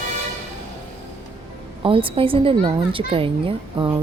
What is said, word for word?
all സ്പൈസിൻ്റെ launch കഴിഞ്ഞ്